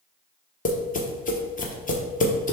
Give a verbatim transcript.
(no speech)